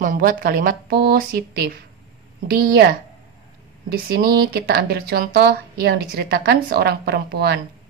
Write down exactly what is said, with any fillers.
membuat kalimat positif. Dia. Di sini kita ambil contoh yang diceritakan seorang perempuan.